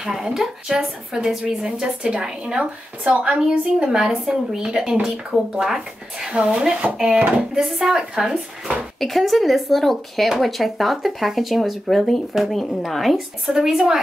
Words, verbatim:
head just for this reason, just to dye, you know. So I'm using the Madison Reed in Deep Cool Black tone, and this is how it comes. It comes in this little kit, which I thought the packaging was really, really nice. So the reason why